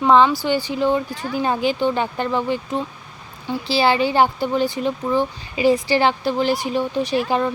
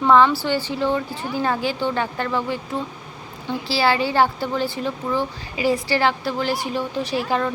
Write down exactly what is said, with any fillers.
mum's হয়েছিল ওর কিছুদিন আগে, তো ডাক্তারবাবু একটু কেয়ারেই রাখতে বলেছিল, পুরো রেস্টে রাখতে বলেছিল, তো সেই কারণে